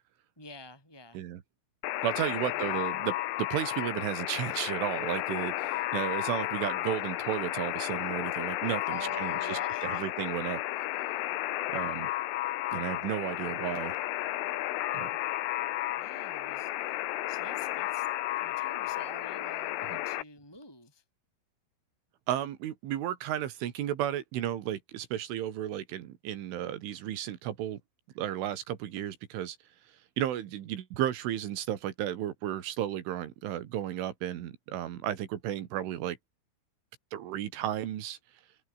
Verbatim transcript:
Yeah, yeah. Yeah. But I'll tell you what, though, the the the place we live in hasn't changed at all, like, uh, you know, it's not like we got golden toilets all of a sudden or anything, like, nothing's changed, it's just everything went up. Um, and I have no idea why. Uh Wow, is so that's that's pretty terrible, so are you all Mhm. going to move? Um, we we were kind of thinking about it, you know, like, especially over, like, in in, uh, these recent couple or last couple years because, you know, y y groceries and stuff like that, we're we're slowly growing uh, going up, and, um, I think we're paying probably, like, three times